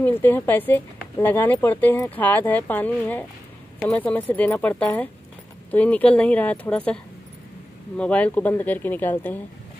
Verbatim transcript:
मिलते हैं, पैसे लगाने पड़ते हैं, खाद है, पानी है, समय समय से देना पड़ता है। तो ये निकल नहीं रहा है, थोड़ा सा मोबाइल को बंद करके निकालते हैं।